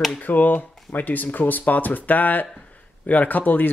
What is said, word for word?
Pretty cool. Might do some cool spots with that. We got a couple of these